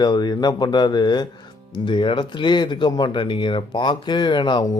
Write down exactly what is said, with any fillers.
அவர் என்ன பண்ணுறாரு, இந்த இடத்துலையே இருக்க மாட்டேன், நீங்கள் என்னை பார்க்கவே வேணாம், அவங்க